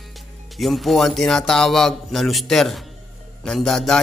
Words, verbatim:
Yun po ang tinatawag na luster. Nandadaya